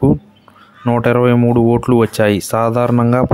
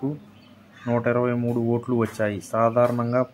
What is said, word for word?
నూట ఇరవై మూడు ఓట్లు వచ్చాయి. సాధారణంగా